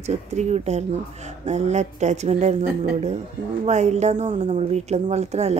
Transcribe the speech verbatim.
ഒത്തിരി ക്യൂട്ടായിരുന്നു, നല്ല അറ്റാച്ച്മെൻ്റ് ആയിരുന്നു നമ്മളോട്. വൈൽഡാന്ന് തോന്നുന്നു, നമ്മൾ വീട്ടിലൊന്നും വളർത്തണമല്ല.